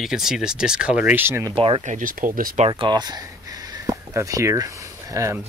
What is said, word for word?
You can see this discoloration in the bark. I just pulled this bark off of here. Um,